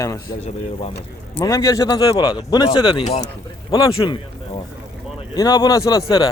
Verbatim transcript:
Gəlişə belə bağımız. Mənəm gəlişədən joy boladı. Bu neçə dediniz? Bu ham shunmi? Ina bu nasıl sara?